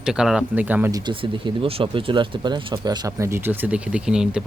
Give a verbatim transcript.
একটা কালার আপনাদেরকে আমরা ডিটেলসে দেখিয়ে দেবো। শপে চলে আসতে পারেন, শপে আসে আপনার ডিটেলসে দেখে দেখে নিয়ে নিতে পারেন।